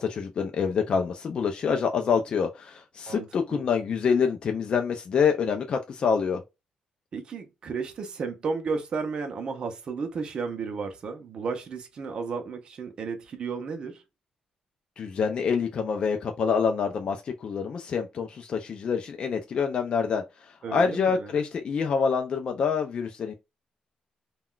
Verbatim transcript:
çocukların evde kalması bulaşığı aza azaltıyor. Sık Mantıklı. dokunulan yüzeylerin temizlenmesi de önemli katkı sağlıyor. Peki kreşte semptom göstermeyen ama hastalığı taşıyan biri varsa bulaş riskini azaltmak için en etkili yol nedir? Düzenli el yıkama ve kapalı alanlarda maske kullanımı semptomsuz taşıyıcılar için en etkili önlemlerden. Öyle Ayrıca mi? kreşte iyi havalandırma da virüslerin